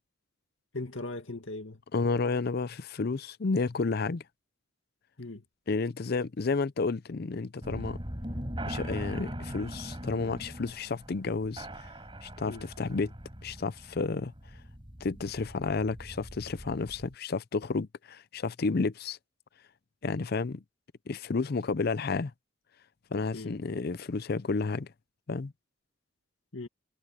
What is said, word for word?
انت رايك انت ايه بقى؟ انا رأيي انا بقى في الفلوس ان هي كل حاجة. مم. يعني انت زي زي ما انت قلت ان انت طالما مش يعني فلوس، طالما معكش فلوس مش هتعرف تتجوز، مش هتعرف مم. تفتح بيت، مش هتعرف آه، ت- تصرف على عيالك، مش هتعرف تصرف على نفسك، مش هتعرف تخرج، مش هتعرف تجيب لبس. يعني فاهم؟ الفلوس مقابلها الحياة. فانا حاسس مم. ان الفلوس هي كل حاجة. فاهم؟ مم.